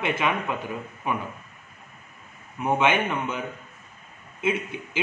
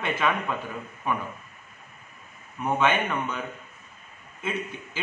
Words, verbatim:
पहचान पत्र होना, मोबाइल नंबर